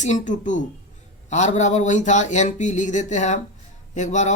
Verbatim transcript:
Into two, are बराबर वही था, एन पी लिख देते हैं हम एक बार और।